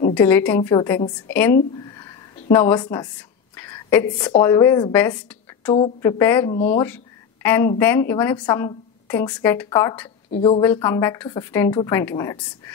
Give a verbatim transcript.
deleting few things. In nervousness, it's always best to prepare more, and then even if some things get cut, you will come back to fifteen to twenty minutes.